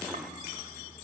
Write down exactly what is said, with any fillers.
(no speech)